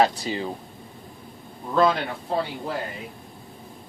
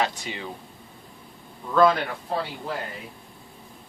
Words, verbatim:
to run in a funny way.